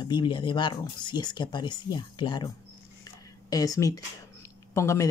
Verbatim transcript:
Biblia de barro, si es que aparecía, claro. Eh, Smith, póngame